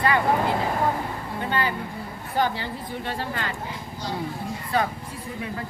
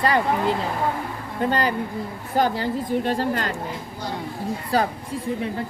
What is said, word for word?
เศร้าคนนี้น่ะเพิ่นว่าสอบหยังที่สุดเขาสัมภาษณ์ไงสอบที่สุดเป็น